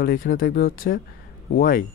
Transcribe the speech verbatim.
তাহলে এখানে থাকবে হচ্ছে ওয়াই